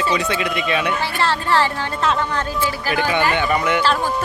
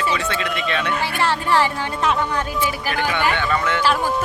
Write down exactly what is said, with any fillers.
പോലീസൊക്കെ എടുത്തിരിക്കുകയാണ്. ഭയങ്കര ആഗ്രഹമായിരുന്നു അവന്റെ തള മാറിയിട്ട് എടുക്കണം.